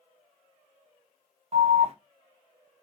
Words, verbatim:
(no speech)